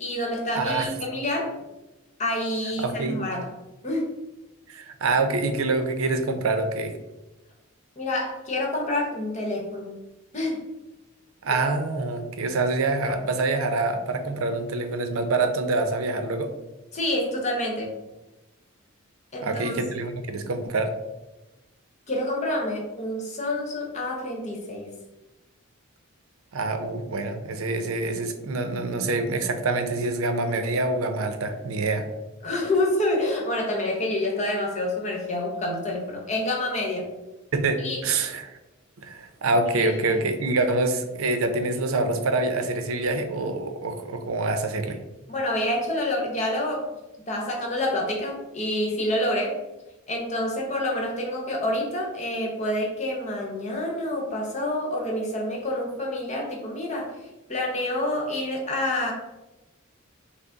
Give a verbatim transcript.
Y donde está mi Ah, familiar, ahí se ok. armaron. Ah, ok. ¿Y qué luego qué quieres comprar? Ok. Mira, quiero comprar un teléfono. Ah, ok. O sea, vas a viajar, vas a viajar a- para comprar un teléfono. ¿Es más barato donde vas a viajar luego? Sí, totalmente. Ok. ¿Qué Entonces, teléfono quieres comprar? quiero comprarme un Samsung A treinta y seis. Ah, uh, bueno, ese, ese, ese es- no, no, no sé exactamente si es gama media o gama alta, ni idea. No sé. Bueno, también es que yo ya estaba demasiado sumergida buscando teléfono. Es gama media. Y Ah, ok, ok, ok. Y digamos, eh, ¿ya tienes los ahorros para via- hacer ese viaje o, o- o cómo vas a hacerle? bueno, había hecho, lo, log- ya lo estaba sacando la plática y sí lo logré. Entonces, por lo menos tengo que ahorita, eh, puede que mañana o pasado, organizarme con un familiar, tipo, mira, planeo ir a